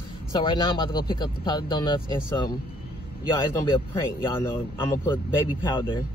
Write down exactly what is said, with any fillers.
So right now I'm about to go pick up the powdered donuts and some, y'all, it's gonna be a prank. Y'all know I'm gonna put baby powder